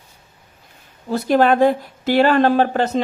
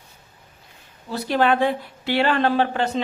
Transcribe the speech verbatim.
उसके बाद तेरह नंबर प्रश्न